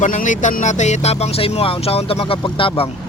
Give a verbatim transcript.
Pananglitan natin itabang sa imo, unsaon ta magapagtabang?